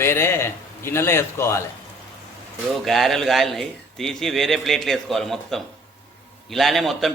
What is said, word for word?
వేరే గిన్నెలో వేసుకోవాలి. ఇప్పుడు గారెలు కాలినాయి, తీసి వేరే ప్లేట్లు వేసుకోవాలి. మొత్తం ఇలానే మొత్తం